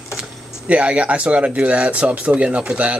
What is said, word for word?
yeah, I got I still got to do that, so I'm still getting up with that.